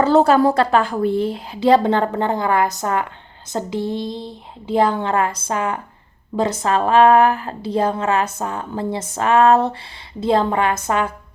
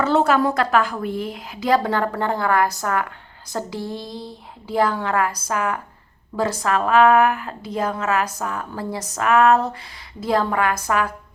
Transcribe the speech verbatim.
perlu kamu ketahui, dia benar-benar ngerasa sedih, dia ngerasa bersalah, dia ngerasa menyesal, dia merasa